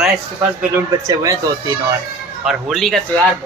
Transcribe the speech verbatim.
इसके पास बैलून बचे हुए हैं दो तीन और और होली का त्योहार